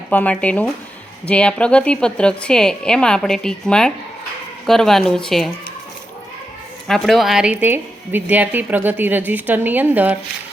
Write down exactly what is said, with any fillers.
આપવા માટેનું જે આ પ્રગતિપત્રક છે એમાં આપણે ટીક માર્ક કરવાનું છે. આપણો આ રીતે વિદ્યાર્થી પ્રગતિ રજિસ્ટરની અંદર